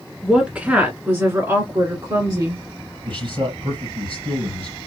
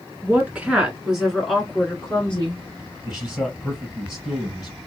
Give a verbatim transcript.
What cat was ever awkward or clumsy? But she sat perfectly still in his